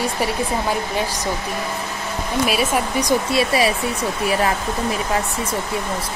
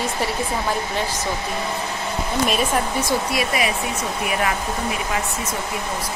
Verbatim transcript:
इस तरीके से हमारी ब्लड्स सोती है। मेरे साथ भी सोती है तो ऐसे ही सोती है, रात को तो मेरे पास ही सोती है मोस्ट।